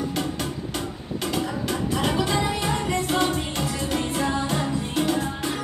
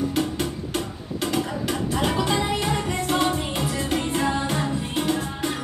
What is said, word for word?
(no speech)